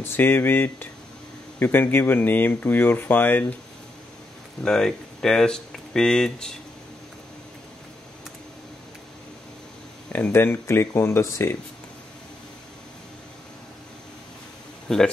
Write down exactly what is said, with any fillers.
save it. You can give a name to your file like test page and then click on the save. Let's